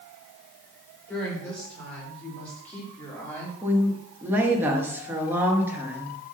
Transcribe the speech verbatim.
During this time, you must keep your eye. We lay thus for a long time.